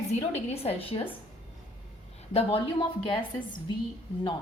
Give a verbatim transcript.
zero degree Celsius, the volume of gas is V naught.